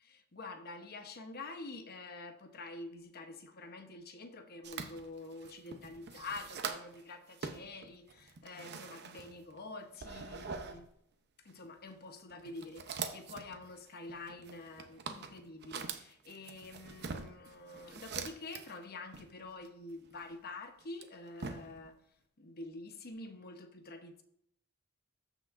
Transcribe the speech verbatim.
Guarda, lì a Shanghai eh, potrai visitare sicuramente il centro che è molto occidentalizzato, pieno di grattacieli, eh, sono bei negozi, insomma è un posto da vedere e poi ha uno skyline eh, incredibile. E, mm, dopodiché trovi anche però i vari parchi, eh, bellissimi, molto più tradizionali